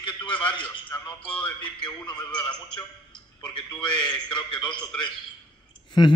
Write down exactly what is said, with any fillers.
Que tuve varios, o sea, no puedo decir que uno me durara mucho, porque tuve creo que dos o tres.